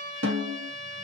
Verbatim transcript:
(no speech)